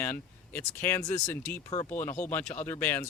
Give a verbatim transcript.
It's Kansas and Deep Purple and a whole bunch of other bands